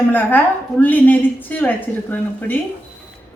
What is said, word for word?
மிளகாய் உள்ளி நெரிச்சு வச்சிருக்கிறேன். இப்படி